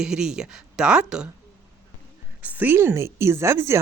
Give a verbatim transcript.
гріє? Тато сильний і завзятий.